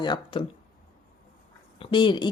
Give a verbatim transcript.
yaptım. bir